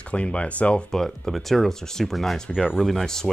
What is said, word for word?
clean by itself, but the materials are super nice. We got really nice suede